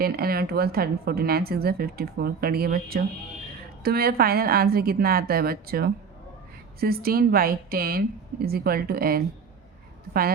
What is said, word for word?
Ten eleven twelve thirteen forty nine six या fifty four cut गए बच्चों। तो मेरा फाइनल आंसर कितना आता है बच्चों, sixteen by ten is equal to L. तो फाइनल